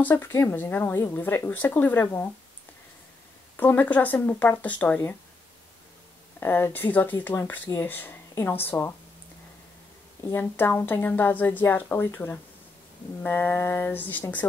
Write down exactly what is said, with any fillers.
Não sei porquê, mas ainda não li o livro. Eu sei que o livro é bom. O problema é que eu já sei uma parte da história. Uh, devido ao título em português. E não só. E então tenho andado a adiar a leitura. Mas isto tem que ser